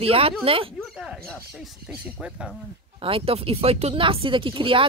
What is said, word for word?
Criado, né? Miúdo, já tem, tem cinquenta anos. Ah, então, e foi tudo nascido aqui, tudo criado